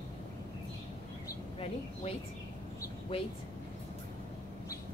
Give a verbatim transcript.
Ready? Wait. Wait.